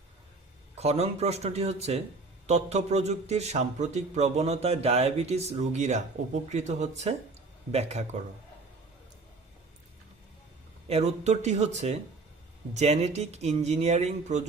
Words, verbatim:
খ নং প্রশ্নটি হচ্ছে, তথ্য প্রযুক্তির সাম্প্রতিক প্রবণতায় ডায়াবেটিস রোগীরা উপকৃত হচ্ছে, ব্যাখ্যা করো। এর উত্তরটি হচ্ছে জেনেটিক ইঞ্জিনিয়ারিং প্রযুক্তি